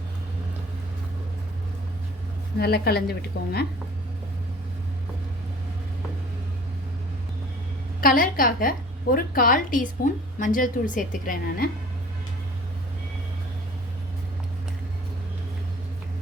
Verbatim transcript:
நல்லா கலந்து விட்டுக்கோங்க. கலருக்காக ஒரு கால் டீஸ்பூன் மஞ்சள் தூள் சேர்த்துக்கிறேன் நான்.